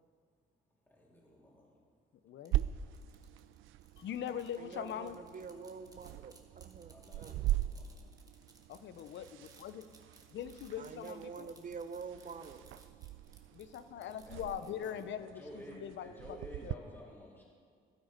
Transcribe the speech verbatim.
I ain't living with my mama. What? You never lived with your mama? To be a role model. Okay, but what was it? Didn't you really I never want to be a role model. Bitch, I thought you all bitter and better than the streets and live like the fuck.